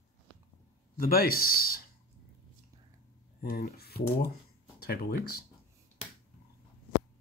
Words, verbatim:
the base, and four table legs.